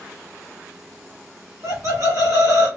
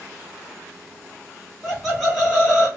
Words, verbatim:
(no speech)